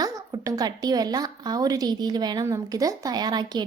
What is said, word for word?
ഒട്ടും കട്ടിയുമല്ല, ആ ഒരു രീതിയിൽ വേണം നമുക്കിത് തയ്യാറാക്കി